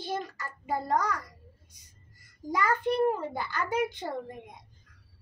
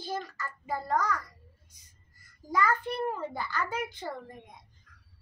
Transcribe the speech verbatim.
him at the lawns, laughing with the other children.